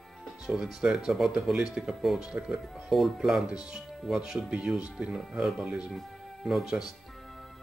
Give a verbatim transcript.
So it's, the, it's about the holistic approach, like the whole plant is what should be used in herbalism, not just